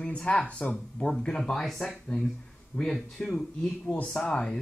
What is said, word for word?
means half. So we're going to bisect things. We have two equal size